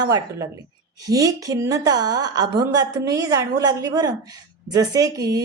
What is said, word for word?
वाटू लागली. ही खिन्नता अभंगातूनही जाणवू लागली बरं. जसे की